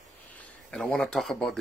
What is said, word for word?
And I want to talk about